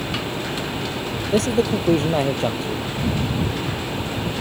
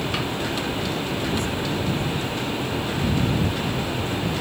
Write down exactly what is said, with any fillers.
This is the conclusion I have jumped to.